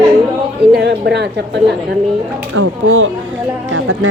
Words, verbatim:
Inabrasa pa nga kami. Opo. Dapat na